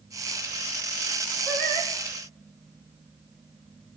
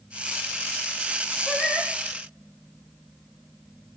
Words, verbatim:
(no speech)